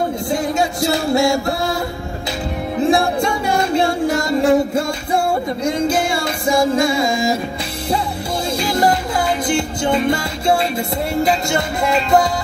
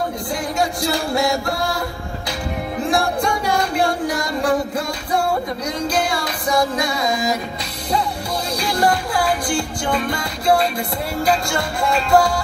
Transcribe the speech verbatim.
생각 좀 해봐. 너 떠나면 아무것도 남는 게 없어. 난 울기만 하지 좀 말고 내 생각 좀 해봐.